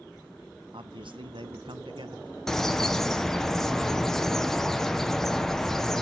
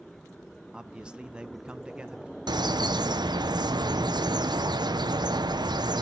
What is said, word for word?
Obviously they would come together.